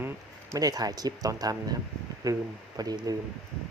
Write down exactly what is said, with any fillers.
ไม่ได้ถ่ายคลิปตอนทำนะครับลืมพอดีลืม